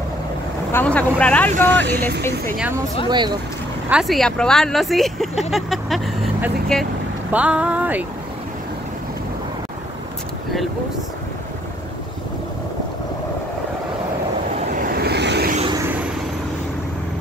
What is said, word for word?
Vamos a comprar algo y les enseñamos luego. Ah, sí, a probarlo, sí. Así que, bye. El bus.